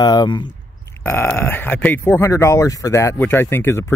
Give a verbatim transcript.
Um, uh, I paid four hundred dollars for that, which I think is a pretty